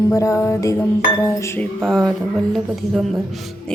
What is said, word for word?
Digambara Digambara Shripad Vallabh Digambar